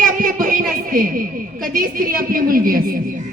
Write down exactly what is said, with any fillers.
आपली बहीण असते, कधी स्त्री आपली मुलगी असते.